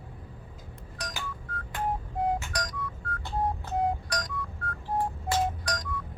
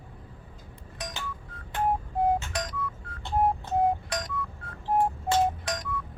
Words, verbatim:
(no speech)